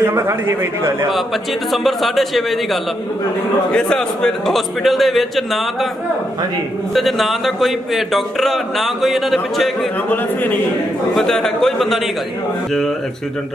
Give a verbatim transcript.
ਸਾਢੇ ਛੇ ਵਜੇ ਦੀ ਗੱਲ ਆ, ਪੱਚੀ ਦਸੰਬਰ ਸਾਢੇ ਛੇ ਵਜੇ ਦੀ ਗੱਲ ਆ। ਇਸ ਹਸਪੀਟਲ ਦੇ ਵਿੱਚ ਨਾ ਤਾਂ ਹਾਂਜੀ ਤੇ ਨਾ ਤਾਂ ਕੋਈ ਡਾਕਟਰ ਆ, ਨਾ ਕੋਈ ਇਹਨਾਂ ਦੇ ਪਿੱਛੇ ਐਂਬੂਲੈਂਸ ਵੀ ਨਹੀਂ, ਪਤਾ ਹੈ ਕੋਈ ਬੰਦਾ ਨਹੀਂ ਹੈਗਾ ਜੀ। ਐਕਸੀਡੈਂਟ